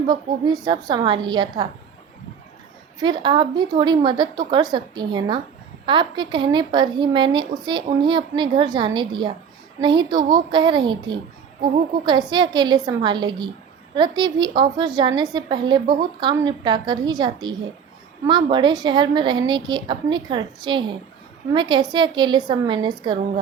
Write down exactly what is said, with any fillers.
बखूबी सब संभाल लिया था। फिर आप भी थोड़ी मदद तो कर सकती हैं ना। आपके कहने पर ही मैंने उसे उन्हें अपने घर जाने दिया, नहीं तो वो कह रही थी कुहू को कैसे अकेले संभालेगी। रति भी ऑफिस जाने से पहले बहुत काम निपटा कर ही जाती है। माँ, बड़े शहर में रहने के अपने खर्चे हैं, मैं कैसे अकेले सब मैनेज करूँगा।